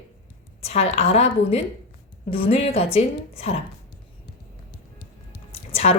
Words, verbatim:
잘 알아보는 눈을 가진 사람. 잘